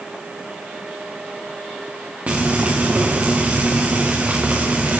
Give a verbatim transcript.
(no speech)